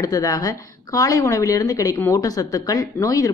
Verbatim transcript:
அடுத்ததாக காலை உணவிலிருந்து கிடைக்கும் ஊட்டச்சத்துக்கள் நோய்